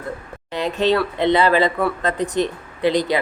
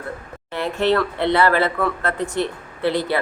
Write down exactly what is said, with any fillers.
മേഘയും എല്ലാ വിളക്കും കത്തിച്ച് തെളിയിക്കുകയാണ്.